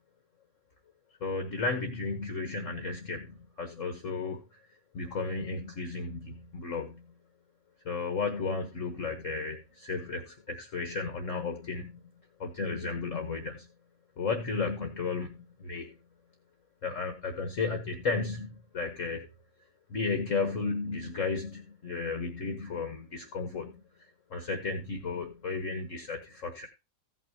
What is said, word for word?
So the line between creation and escape has also becoming increasingly blurred. So what once looked like a self-expression or now often often resemble avoidance. So what feels like control may I, I can say at a times like a be a careful disguised uh, retreat from discomfort, uncertainty, or, or even dissatisfaction.